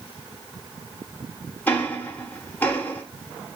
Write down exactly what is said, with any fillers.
(no speech)